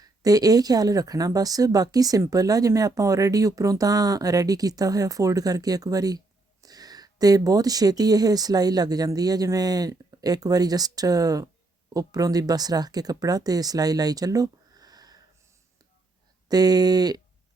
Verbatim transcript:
ਤੇ ਇਹ ਖਿਆਲ ਰੱਖਣਾ ਬਸ। ਬਾਕੀ ਸਿੰਪਲ ਆ, ਜਿਵੇਂ ਆਪਾਂ ਆਲਰੇਡੀ ਉੱਪਰੋਂ ਤਾਂ ਰੈਡੀ ਕੀਤਾ ਹੋਇਆ ਫੋਲਡ ਕਰਕੇ ਇੱਕ ਵਾਰੀ, ਤੇ ਬਹੁਤ ਛੇਤੀ ਇਹ ਸਿਲਾਈ ਲੱਗ ਜਾਂਦੀ ਹੈ। ਜਿਵੇਂ ਇੱਕ ਵਾਰੀ ਜਸਟ ਉੱਪਰੋਂ ਦੀ ਬਸ ਰੱਖ ਕੇ ਕੱਪੜਾ ਤੇ ਸਿਲਾਈ ਲਾਈ ਚੱਲੋ। ਤੇ